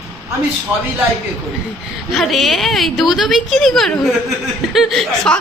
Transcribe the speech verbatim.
আমি সবই লাইভে করি। আরে ওই দুধও বিক্রি করো?